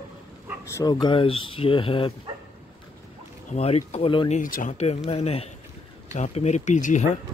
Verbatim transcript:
सो so guys, ये है हमारी कॉलोनी जहाँ पे मैंने जहाँ पे मेरी पीजी है।